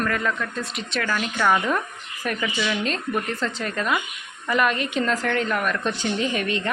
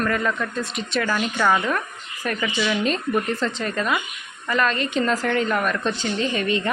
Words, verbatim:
Umbrella cut stitch చేయడానికి రాదు. So ఇక్కడ చూడండి బుటీస్ వచ్చాయి కదా, అలాగే కింద సైడ్ ఇలా వర్క్ వచ్చింది హెవీగా.